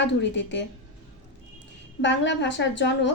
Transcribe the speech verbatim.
আধুরীতিতে। বাংলা ভাষার জনক